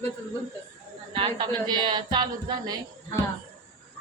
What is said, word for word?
आता म्हणजे चालूच झालंय. हा